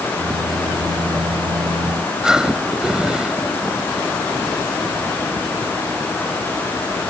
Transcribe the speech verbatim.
(no speech)